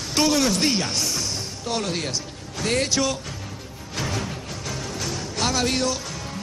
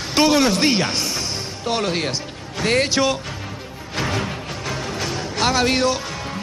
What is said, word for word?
Todos los días. Todos los días. De hecho, han habido